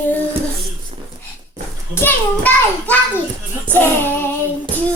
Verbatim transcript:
Change